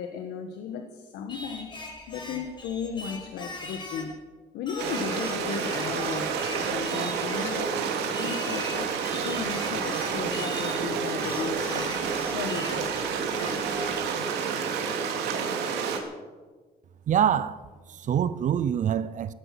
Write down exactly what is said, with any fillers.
energy, but sometimes they feel too much like routine. We need to use this balance, like morning routines should not feel like a distraction or a rejection. Yeah, so true. You have